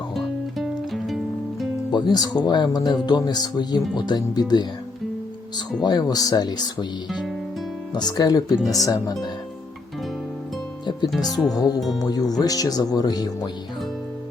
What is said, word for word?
Бо він сховає мене в домі своїм у день біди, сховає в оселі своїй, на скелю піднесе мене. Я піднесу голову мою вище за ворогів моїх.